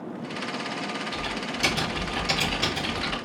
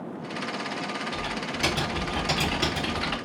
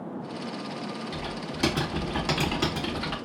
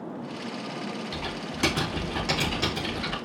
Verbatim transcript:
(no speech)